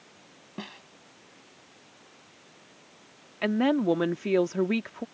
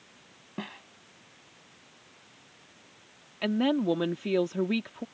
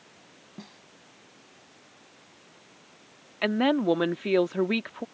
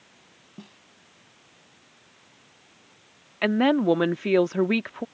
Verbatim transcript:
And then woman feels her weak point.